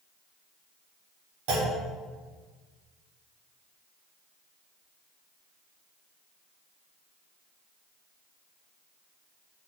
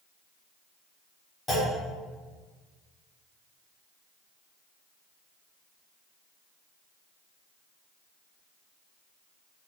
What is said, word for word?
(no speech)